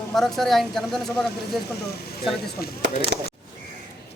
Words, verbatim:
మరొకసారి ఆయన జన్మదిన శుభాకాంక్షలు తెలియజేసుకుంటూ సెలవు తీసుకుంటాం.